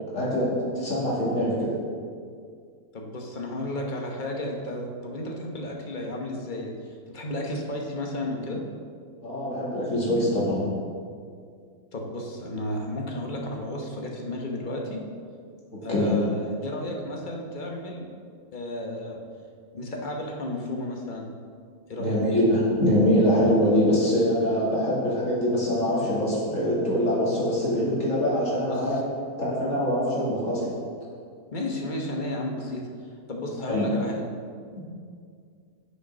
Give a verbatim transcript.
اكله تسمع في دماغي كده. طب بص انا هقول لك على حاجه. انت طب انت بتحب الاكل عامل ازاي؟ انت بتحب الاكل سبايسي مثلا وكده؟ اه بحب الاكل السويسي طبعا. طب بص انا ممكن اقول لك على وصفه جت في دماغي دلوقتي. اوكي. آه ايه رايك مثلا تعمل آه مسقعه باللحمه المفرومه مثلا؟ ايه رايك؟ جميله جميله حلوه دي، بس انا بحب الحاجات دي، بس انا ما اعرفش الوصفه، فيا ريت تقول لي على الوصفه بس بعيد كده بقى، عشان انا عارف، بص انت عارف ان انا ما بعرفش اطبخ اصلا. ماشي ماشي، انا يا عم بسيط. طب بص هقول حلو. لك على حاجه.